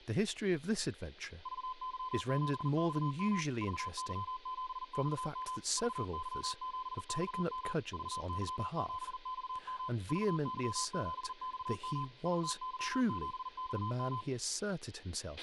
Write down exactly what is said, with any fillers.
The history of this adventure is rendered more than usually interesting from the fact that several authors have taken up cudgels on his behalf and vehemently assert that he was truly the man he asserted himself